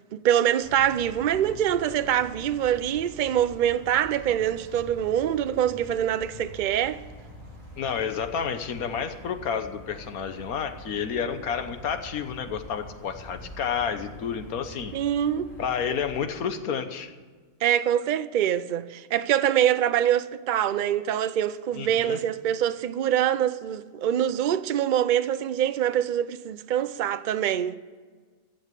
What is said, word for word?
pelo menos tá vivo. Mas não adianta você estar tá vivo ali, sem movimentar, dependendo de todo mundo, não conseguir fazer nada que você quer. Não, exatamente, ainda mais pro caso do personagem lá, que ele era um cara muito ativo, né, gostava de esportes radicais e tudo, então assim, Sim. pra ele é muito frustrante. É, com certeza. É porque eu também eu trabalho em hospital, né, então assim, eu fico vendo uhum. assim, as pessoas segurando as, nos últimos momentos, assim, gente, mas a pessoa precisa descansar também.